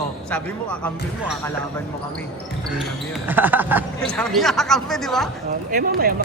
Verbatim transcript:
Sabi mo, kakampi mo, kakalaban mo kami. Sabi yun. Sabi niya kakampi, di ba? Um, eh mamaya,